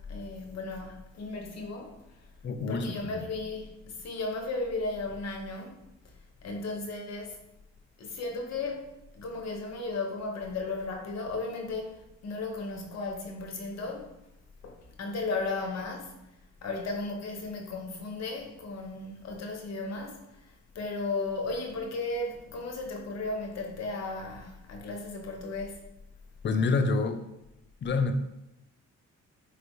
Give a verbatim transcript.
eh, bueno, inmersivo. Porque bueno, yo me fui, sí, yo me fui a vivir allá un año. Entonces, siento que como que eso me ayudó como a aprenderlo rápido. Obviamente no lo conozco al cien por ciento. Antes lo hablaba más. Ahorita como que se me confunde con otros idiomas. Pero, oye, ¿por qué, cómo se te ocurrió meterte a, a clases de portugués? Pues mira, yo realmente